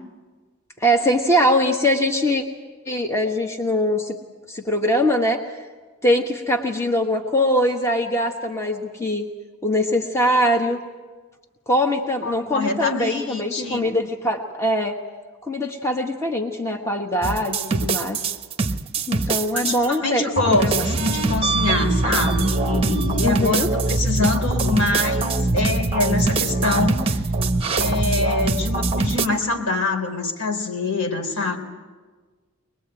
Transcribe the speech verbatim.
É essencial, e se a gente, a gente não se, se programa, né? Tem que ficar pedindo alguma coisa, aí gasta mais do que o necessário. Come, não come tão bem também, que comida de, é, comida de casa é diferente, né? A qualidade e tudo mais. Então é bom ter esse programa. De cozinhar, sabe? E uhum. agora eu tô precisando mais é, nessa questão é, de uma comida mais saudável, mais caseira, sabe?